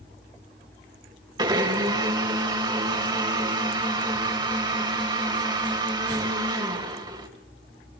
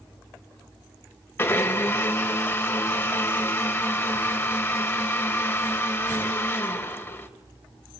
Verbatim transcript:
(no speech)